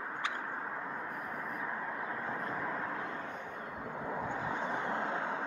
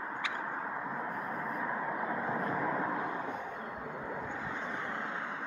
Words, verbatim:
(no speech)